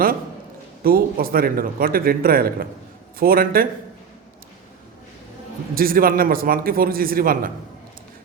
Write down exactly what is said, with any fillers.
Two వస్తుంది రెండును కాబట్టి రెండు రాయాలి ఇక్కడ. ఫోర్ అంటే జీసీడీ వన్ నెంబర్స్, వన్కి ఫోర్కి జీసీడీ వన్.